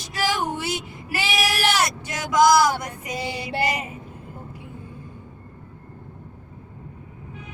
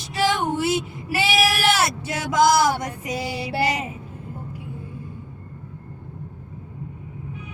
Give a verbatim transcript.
हुई लाजवाब से बैठी